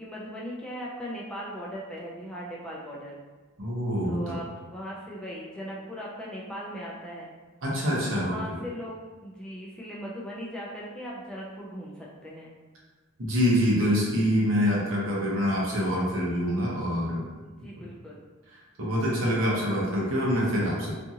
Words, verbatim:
कि मधुबनी क्या है आपका, नेपाल बॉर्डर पे है, बिहार नेपाल बॉर्डर। तो ओह तो आप वहां से, वही जनकपुर आपका नेपाल में आता है। अच्छा तो अच्छा वहां ओके। से लोग, जी इसीलिए मधुबनी जा करके आप जनकपुर घूम सकते हैं। जी जी, तो इसकी मैं यात्रा का विवरण आपसे और फिर लूंगा। और जी बिल्कुल। तो बहुत अच्छा लगा आपसे बात करके, और मैं फिर आपसे